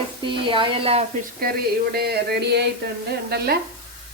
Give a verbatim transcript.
അയല fish curry ഇവിടെ ready ആയിട്ടുണ്ട് ഉണ്ടല്ലേ.